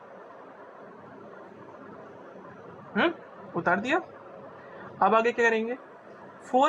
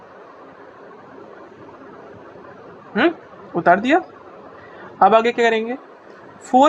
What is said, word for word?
हम्म उतार दिया। अब आगे क्या करेंगे, फोर